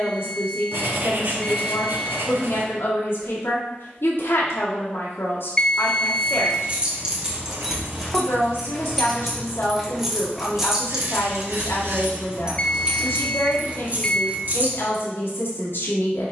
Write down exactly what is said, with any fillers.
Miss Lucy, said Mister Dinsmore, looking at them over his paper. You can't have one of my curls. I can't spare it. The girls soon established themselves in a group on the opposite side of Miss Adelaide's window, and she very contentedly gave Elsie the assistance she needed.